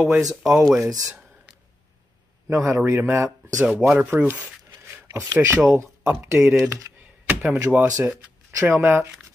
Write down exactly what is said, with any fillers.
Always, always know how to read a map. This is a waterproof, official, updated Pemigewasset trail map.